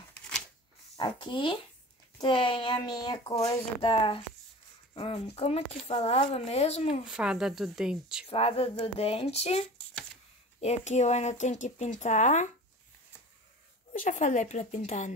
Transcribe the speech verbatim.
Aqui tem a minha coisa da... Hum, como é que falava mesmo? Fada do dente. Fada do dente. E aqui eu ainda tenho que pintar. Eu já falei pra pintar, né?